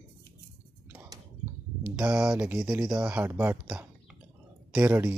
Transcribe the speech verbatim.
دا لګېدلې ده هارد بارډ ته تېره